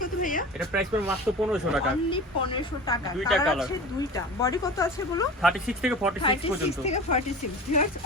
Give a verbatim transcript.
কত ভাইয়া? এটা প্রাইস পড়বে মাত্র পনেরোশো টাকা। অনলি পনেরোশো টাকা। দুইটা কালার আছে, দুইটা। বডি কত আছে বলো? ছত্রিশ থেকে চল্লিশ পর্যন্ত। ছত্রিশ থেকে চল্লিশ ভিউয়ার্স